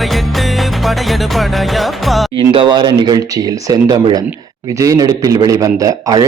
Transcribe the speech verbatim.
இந்த வார நிகழ்ச்சியில் செந்தமிழன் விஜய் நடிப்பில் வெளிவந்த அழ